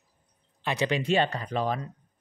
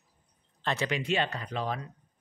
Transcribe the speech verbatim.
อาจจะเป็นที่อากาศร้อน